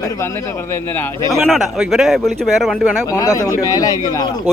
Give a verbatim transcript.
ഇവരെ വിളിച്ച് വേറെ വണ്ടി വേണം മോഹൻദാസ് വണ്ടി